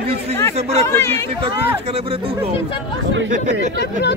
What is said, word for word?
Víc lidí se bude chodit, tak gumička nebude tuhnout.